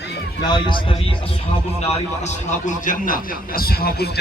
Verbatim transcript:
لا يستوي أصحاب النار وأصحاب الجنة أصحاب الجنة